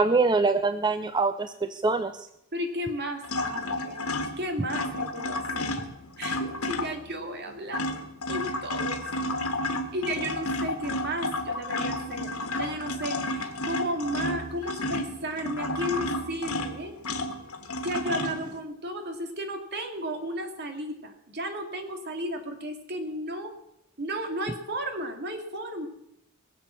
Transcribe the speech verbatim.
A mí no le hagan daño a otras personas. Pero ¿y qué más? ¿Qué más? Y ya yo he hablado con todos. Y ya yo no sé qué más yo debería hacer. Ya yo no sé cómo más, cómo expresarme, a quién decirle. Ya yo he hablado con todos. Es que no tengo una salida. Ya no tengo salida porque es que no, no, no hay forma, no hay forma.